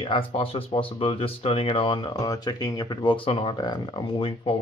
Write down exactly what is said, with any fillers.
as fast as possible, just turning it on, uh, checking if it works or not, and uh, moving forward.